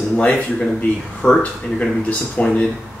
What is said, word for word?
In life, you're going to be hurt and you're going to be disappointed